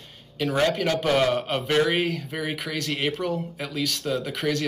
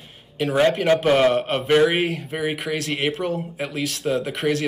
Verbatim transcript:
In wrapping up a, a very, very crazy April, at least the, the craziest